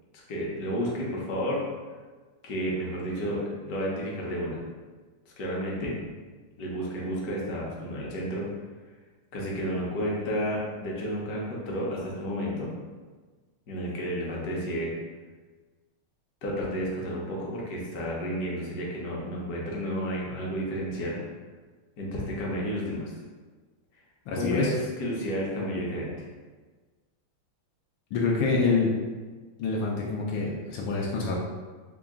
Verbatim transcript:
Es que lo busque, por favor, que mejor dicho, lo va a identificar de una. Entonces, claramente, le busca y busca, está buscando en el centro, casi que no lo encuentra. De hecho, nunca lo encontró hasta este momento, en el que el elefante decide tratar de descansar un poco porque está rindiéndose, ya que no, no encuentra, no hay algo diferencial entre este camello y los demás. Así ¿Cómo es. ves que lucía el camello diferente? Yo creo que el, el elefante como que se pone a descansar